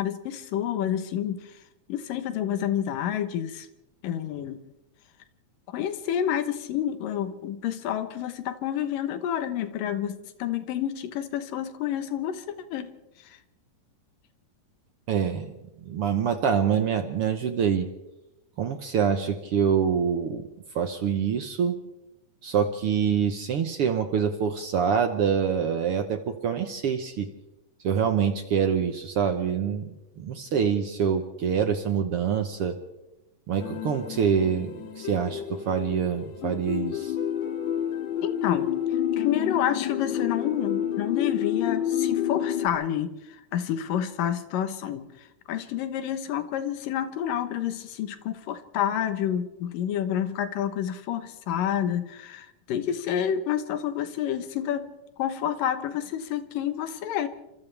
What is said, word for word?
das pessoas, assim, não sei, fazer algumas amizades, eh, conhecer mais, assim, o o pessoal que você está convivendo agora, né, para você também permitir que as pessoas conheçam você. É, mas, mas tá, mas me, me ajuda aí. Como que você acha que eu faço isso, só que sem ser uma coisa forçada, é até porque eu nem sei se, se eu realmente quero isso, sabe? Não, não sei se eu quero essa mudança, mas como que você, que você acha que eu faria, faria isso? Então, primeiro eu acho que você não não devia se forçar, né, assim, forçar a situação. Eu acho que deveria ser uma coisa, assim, natural para você se sentir confortável, entendeu? Para não ficar aquela coisa forçada. Tem que ser uma situação que você se sinta confortável para você ser quem você é.